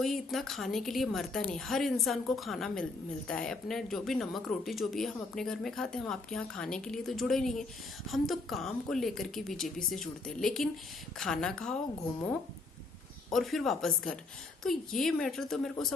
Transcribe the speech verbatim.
कोई इतना खाने के लिए मरता नहीं, हर इंसान को खाना मिल मिलता है। अपने जो भी नमक रोटी जो भी है हम अपने घर में खाते हैं, हम आपके यहाँ खाने के लिए तो जुड़े नहीं हैं। हम तो काम को लेकर के बीजेपी से जुड़ते हैं, लेकिन खाना खाओ, घूमो और फिर वापस घर। तो ये मैटर तो मेरे को